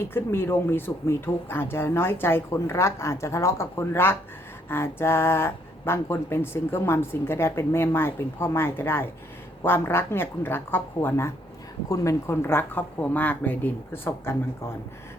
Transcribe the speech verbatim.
ขึ้นมีลงมีสุขมีทุกข์อาจจะน้อยใจคนรักอาจจะทะเลาะกับคนรักอาจจะบางคนเป็นซิงเกิลมัมซิงก็ได้เป็นแม่ไม้เป็นพ่อไม้ก็ได้ความรักเนี่ยคุณรักครอบครัวนะคุณเป็นคนรักครอบครัวมากเลยดินพฤษภกันมังกร